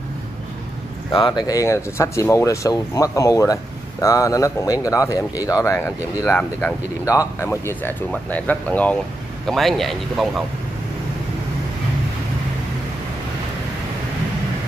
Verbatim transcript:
Đó, đây cái yên sách xì mu đây, su mất cái mu rồi đây. Đó, nó nứt một miếng cái đó thì em chỉ rõ ràng anh chị em đi làm thì cần chỉ điểm đó. Em mới chia sẻ xương mạch này rất là ngon, cái máy nhẹ như cái bông hồng.